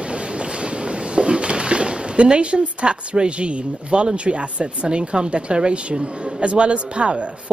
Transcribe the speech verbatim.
The nation's tax regime, voluntary assets and income declaration, as well as power